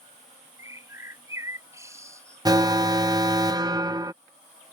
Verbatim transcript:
(no speech)